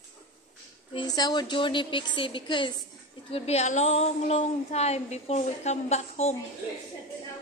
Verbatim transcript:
This is our journey, Pixie, because it will be a long, long time before we come back home.